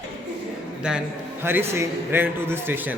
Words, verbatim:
Then Hari Singh ran to the station.